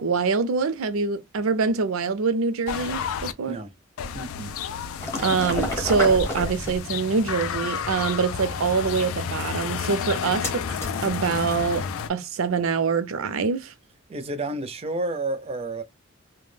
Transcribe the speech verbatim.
Wildwood. Have you ever been to Wildwood, New Jersey before? No. Mm-hmm. Um, so obviously it's in New Jersey, um, but it's like all the way at the bottom. So for us, it's about a seven hour drive. Is it on the shore or, or